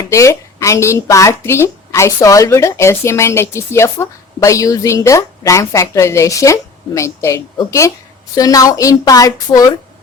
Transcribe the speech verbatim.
there, and in part three I solved L C M and H C F by using the prime factorization method. Okay, so now in part four